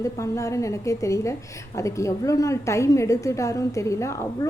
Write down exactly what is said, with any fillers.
இது பண்ணாருன்னு எனக்கே தெரியல. அதுக்கு எவ்வளோ நாள் டைம் எடுத்துட்டாருன்னு தெரியல. அவ்வளோ